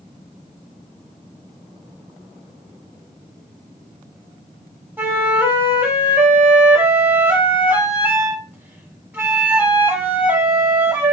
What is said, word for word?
(no speech)